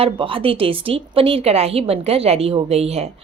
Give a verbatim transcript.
और बहुत ही टेस्टी पनीर कढ़ाई बनकर रेडी हो गई है।